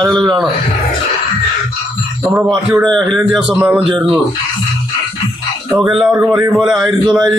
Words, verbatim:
കാലയളവിലാണ് നമ്മുടെ പാർട്ടിയുടെ അഖിലേന്ത്യാ സമ്മേളനം ചേരുന്നത്. നമുക്കെല്ലാവർക്കും അറിയും പോലെ ആയിരത്തി തൊള്ളായിരത്തി